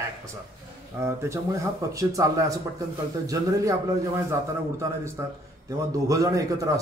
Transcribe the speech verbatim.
असा. त्याच्यामुळे हा पक्ष चाललाय असं पटकन कळतं. जनरली आपल्याला जेव्हा जाताना उडताना दिसतात तेव्हा दोघं जण एकत्र असतात.